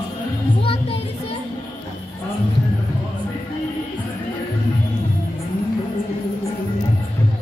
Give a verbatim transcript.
Murat dairesi.